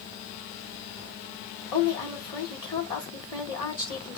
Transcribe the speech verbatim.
Only I'm afraid we cannot ask a friendly archdeacon